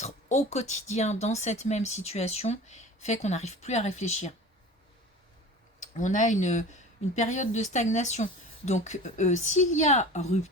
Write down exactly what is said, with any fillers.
être au quotidien dans cette même situation fait qu'on n'arrive plus à réfléchir. On a une, une période de stagnation. Donc, euh, s'il y a rupture,